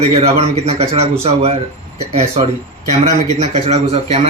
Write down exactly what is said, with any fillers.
देखिए रबड़ में कितना कचरा घुसा हुआ है, सॉरी कैमरा में कितना कचरा घुसा, कैमरा